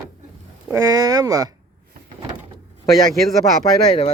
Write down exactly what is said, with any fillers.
แหมว่ะพออยากเห็นสภาพภายในแต่ว่า